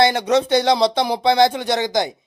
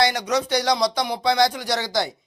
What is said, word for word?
Group stage లో మొత్తం ముప్పై మ్యాచ్లు జరుగుతాయి.